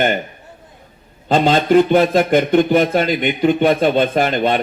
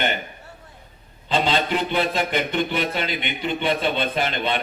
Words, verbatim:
हा मातृत्वाचा, कर्तृत्वाचा आणि नेतृत्वाचा वसा आणि वारसा